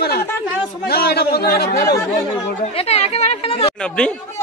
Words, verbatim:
এটা একেবারে ফেলে দাও আপনি।